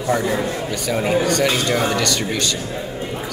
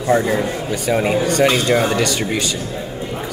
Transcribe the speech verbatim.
partnered with Sony. Sony's doing all the distribution.